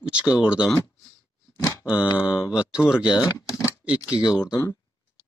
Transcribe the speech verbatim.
uchga urdim va to'rtga ikkiga urdim.